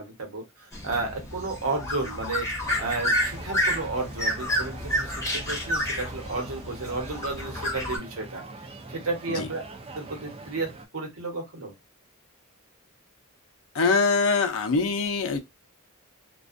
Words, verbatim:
জানতে চাবো আ কোনো অর্জন মানে আ শিখার কোনো অর্জন আপনি কোনো কিছু শিখতে পেরেছেন সেটা আসলে অর্জন করেছেন। অর্জন করার জন্য শেখার যে বিষয়টা সেটা কি জি। আপনার প্রতি ক্রিয়েট করেছিল কখনো? আ আমি